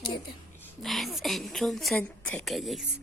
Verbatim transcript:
Dedim. Evet, en son sen çekeceksin.